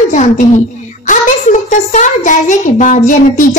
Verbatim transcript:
जानते हैं। अब इस मुख्तसर जायजे के बाद यह नतीजा